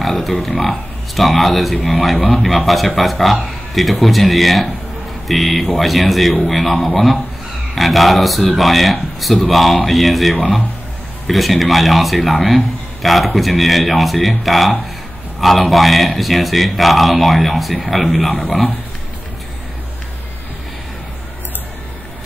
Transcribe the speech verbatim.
ada tu di mana stock ada sih mengenai apa di mana pasca pasca di tu kucing dia di ko agensi uang nama apa no ada ada sudah ya sudah agensi apa no bila sih di mana yang sih lama ada kucing dia yang sih ada alam banyak agensi ada alam banyak yang sih alam lama apa no